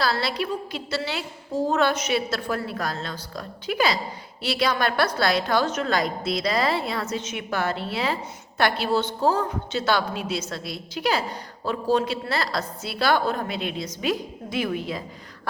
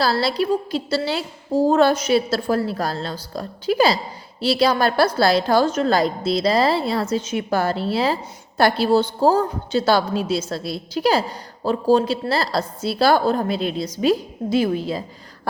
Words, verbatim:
निकालना है कि वो कितने पूरा क्षेत्रफल निकालना है उसका। ठीक है, ये क्या हमारे पास लाइट हाउस जो लाइट दे रहा है, यहाँ से चिप आ रही है ताकि वो उसको चेतावनी दे सके। ठीक है, और कोण कितना है अस्सी का, और हमें रेडियस भी दी हुई है।